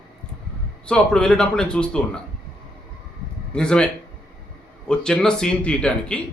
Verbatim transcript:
so అప్పుడు వెళ్ళినప్పుడు నేను చూస్తూ ఉన్నా, నిజమే ఓ చిన్న సీన్ తీయటానికి